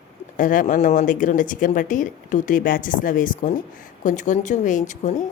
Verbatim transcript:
మన మన దగ్గర ఉన్న చికెన్ బట్టి టూ త్రీ బ్యాచెస్లా వేసుకొని కొంచెం కొంచెం వేయించుకొని